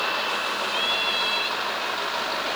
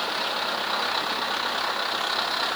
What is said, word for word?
(no speech)